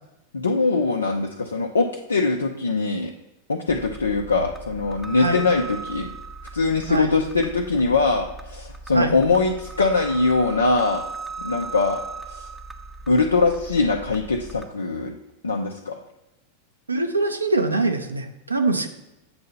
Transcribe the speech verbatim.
どうなんですか、その起きてる時に、起きてる時というか、その寝てない時、普通に仕事してる時には、その思いつかないような、なんか、ウルトラ C な解決策なんですか？ウルトラ C ではないですね。多分